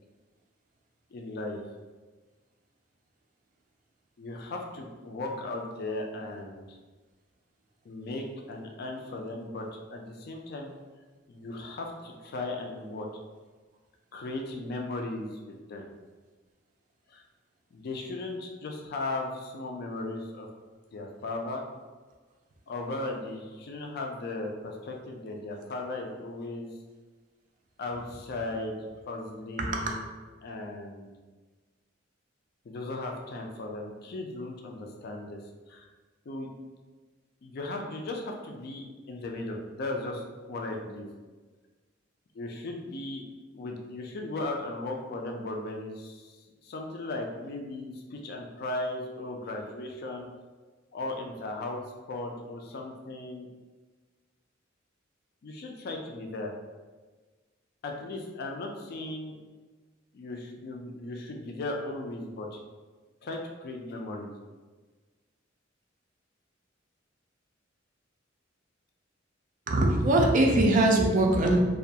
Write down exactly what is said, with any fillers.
in life. You have to work out there and make an earn for them, but at the same time, you have to try and what create memories with them. They shouldn't just have small memories of their father, or rather, they shouldn't have the perspective that their father is always outside hustling and he doesn't have time for them. Kids don't understand this. So you have you just have to be in the middle. That's just what I believe. You should be with you should go out and work for them, but when it's something like maybe speech and prize or graduation or inter-house sport or something, you should try to be there. At least I'm not saying you sh- you, you should be there always, but try to create memories. What if he has work on